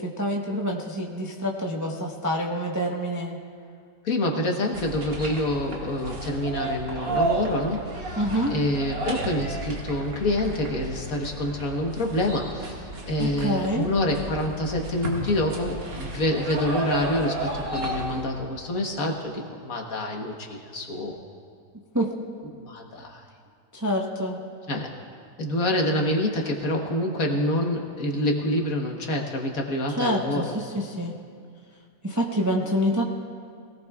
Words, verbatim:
Effettivamente poi penso sì, distratto ci possa stare come termine. Prima per esempio dovevo io, uhm, terminare il mio lavoro, no, Mh-mh. ehm, però poi mi ha scritto un cliente che sta riscontrando un problema, ehm, Okay. un ora e quarantasette minuti dopo ve vedo l'orario rispetto a quando mi ha mandato questo messaggio e dico: "Ma dai Lucia, su". Ma dai. Certo. ceh, è due ore della mia vita che però comunque non il l'equilibrio non c'è tra vita privata e Certo, sì, lavoro. sì, sì. Infatti penso ogni tan